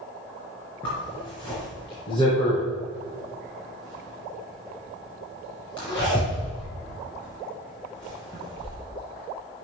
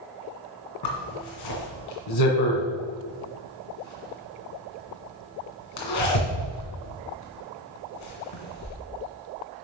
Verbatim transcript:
Zipper.